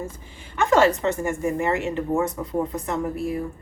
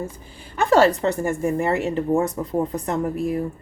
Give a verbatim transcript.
I feel like this person has been married and divorced before for some of you.